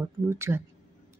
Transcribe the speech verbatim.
một bưu trượt.